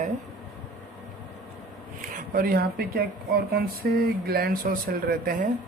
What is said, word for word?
है। और यहाँ पे क्या और कौन से ग्लैंड्स और सेल रहते हैं